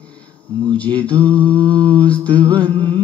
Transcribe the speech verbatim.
मुझे दोस्त बन